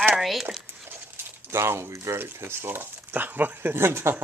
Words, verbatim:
Alright. Don will be very pissed off.